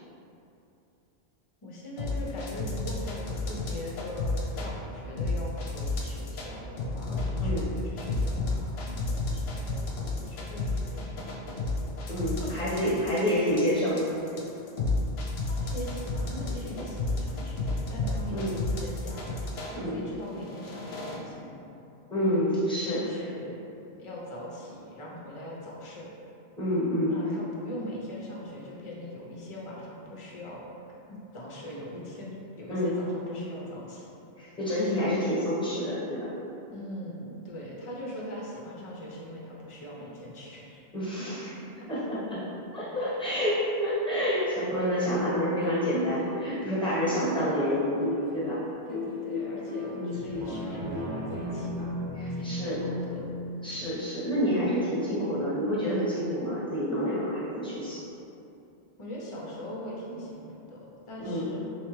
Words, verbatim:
我现在就感觉，如果特别的觉得要求学校的话，嗯，孩子也孩子也可以接受。嗯，是。要早起，然后回来要早睡。嗯嗯。那他不用每天上学，就变成有一些晚上不需要早睡，有一天有一些早上不需要早起。就整体还是挺松弛的，对吧？嗯，对，他就说他喜欢上学是因为他不需要每天去。小朋友的想法就是非常简单，不是大人想不到的原因，对吧？对对对，而且我觉得也训练他们在一起吧，是是是，那你还是挺辛苦的，你会觉得很辛苦吗？自己弄两个孩子学习？我觉得小时候会挺辛苦的，但是。